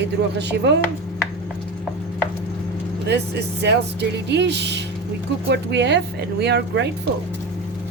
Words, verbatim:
This is Zel's Daily Dish. We cook what we have and we are grateful.